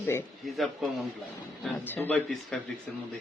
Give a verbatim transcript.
হিজাব common ply Dubai piece fabrics এর মধ্যে